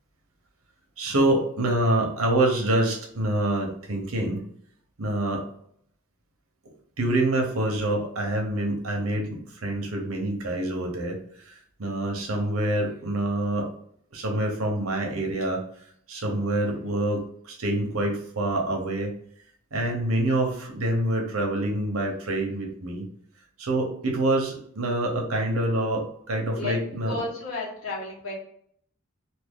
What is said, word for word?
So uh, I was just uh, thinking uh, during my first job, I have made, I made friends with many guys over there. Uh, somewhere uh, somewhere from my area, somewhere were staying quite far away, and many of them were traveling by train with me. So it was uh, a kind of lo- kind of Like like you uh, also are traveling by